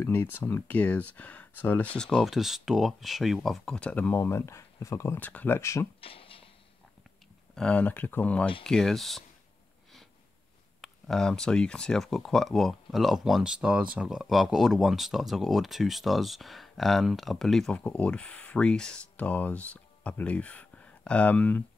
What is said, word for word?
need some gears. So let's just go over to the store and show you what I've got at the moment. If I go into collection and I click on my gears, um, so you can see I've got quite well a lot of one stars. I've got well I've got all the one stars, I've got all the two stars, and I believe I've got all the three stars, I believe. Um,